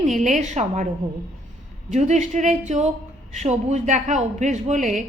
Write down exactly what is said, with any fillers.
নীলের সমারোহ। যুধিষ্ঠিরের চোখ সবুজ দেখা অভ্যেস বলে